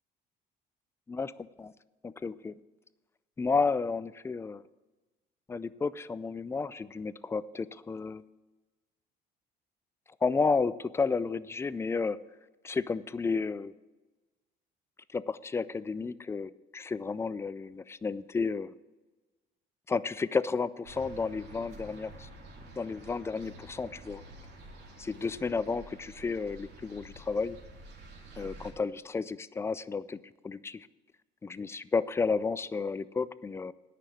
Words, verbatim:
Ouais, je comprends. Ok, ok. Moi, euh, en effet, euh, à l'époque, sur mon mémoire, j'ai dû mettre quoi? Peut-être euh, trois mois au total à le rédiger, mais euh, tu sais, comme tous les, euh, toute la partie académique, euh, tu fais vraiment le- la finalité. euh, Enfin, tu fais quatre-vingts pour cent dans les vingt dernières, dans les vingt derniers pourcents, tu vois. C'est deux semaines avant que tu fais euh, le plus gros du travail. Euh, quand tu as le stress, et cetera, c'est là où tu es le plus productif. Donc, je m'y suis pas pris à l'avance euh, à l'époque, mais euh,